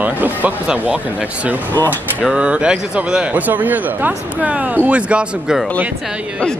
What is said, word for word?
What the fuck was I walking next to? Ugh. The exit's over there. What's over here though? Gossip Girl. Who is Gossip Girl? I can't tell you. Let's